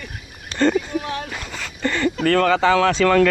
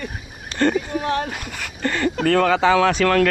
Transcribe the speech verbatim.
Hindi makatama si Mangga.